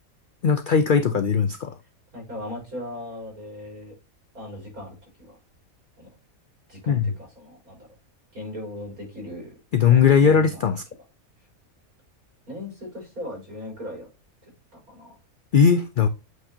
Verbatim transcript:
なんか大会とか出るんですか？なんかアマチュアで、あの、時間あるときは、その時うん。間っていうか、その、なんだろう、減量できるえ、どんぐらいやられてたんですか？年数としてはじゅうねんくらいやってたかな。え、な、